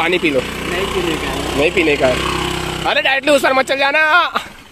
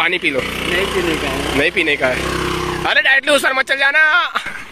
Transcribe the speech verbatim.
पानी P low. नहीं पीने का है, नहीं पीने का है। अरे डायरेक्टली उस पर मत चल जाना।